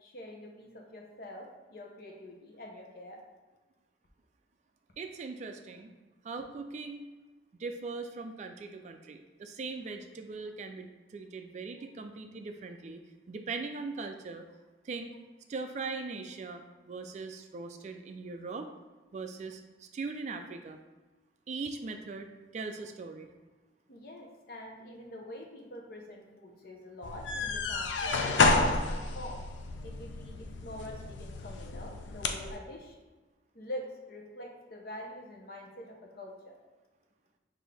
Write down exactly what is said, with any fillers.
sharing a piece of yourself, your creativity, and your care. It's interesting how cooking differs from country to country. The same vegetable can be treated very di- completely differently depending on culture. Think stir fry in Asia versus roasted in Europe versus stewed in Africa. Each method tells a story. Yes, and even the way people present food says a lot. In Japan, cooking is often a form. In Italy, it's more rustic and communal. The way a dish looks reflects the values and mindset of a culture.